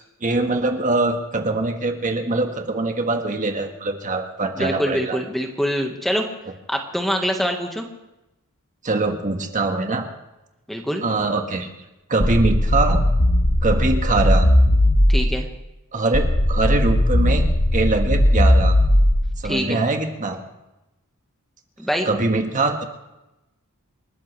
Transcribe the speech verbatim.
ये मतलब अ, खत्म होने के पहले मतलब खत्म होने के बाद वही लेना है, मतलब जहाँ पर जाना बिल्कुल पड़ेगा। बिल्कुल बिल्कुल। चलो, अब तुम अगला सवाल पूछो। चलो पूछता हूँ, है ना। बिल्कुल। अ, ओके। कभी मीठा, कभी खारा, ठीक है। हर हर रूप में ये लगे प्यारा। समझ ठीक में है आया कितना? भाई। कभी मीठा।